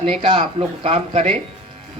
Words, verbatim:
का आप लोग काम करें।